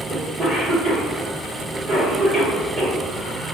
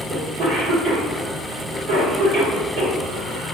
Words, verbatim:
(no speech)